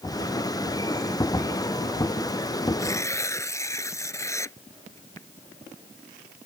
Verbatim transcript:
(no speech)